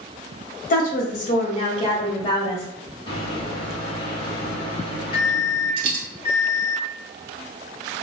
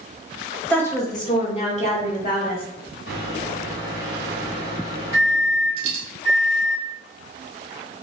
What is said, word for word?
Such was the storm now gathering about us.